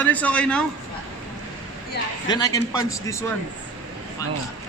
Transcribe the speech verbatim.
Is okay now? Yeah. Then I can punch this one. Punch. Oh.